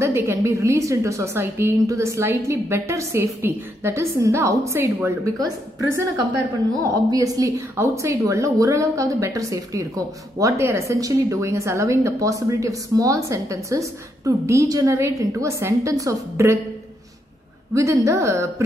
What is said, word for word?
that they can be released into society, into the slightly better safety, that is in the outside world. Because prison compare பண்ணுவோம், obviously outside world ஓரளவுக்காவது better safety இருக்கும். What they are essentially doing is allowing the possibility of small sentences to degenerate into a sentence of death within the